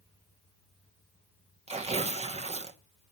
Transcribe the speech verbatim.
(no speech)